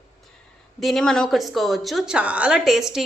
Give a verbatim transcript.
దీన్ని మనం కొలుసుకోవచ్చు. చాలా టేస్టీ